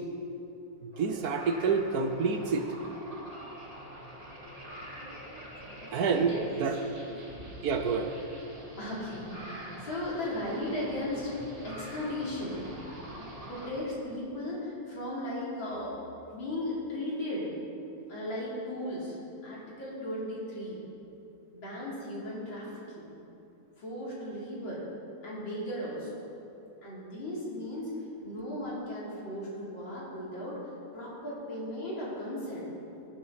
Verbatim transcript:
This article completes it. And the, yeah, go ahead. Okay. So the right against exploitation protects people from like uh, being treated uh, like tools. Article twenty-three bans human trafficking, forced labor, and beggar also. And this means no one can force to work without proper payment or consent.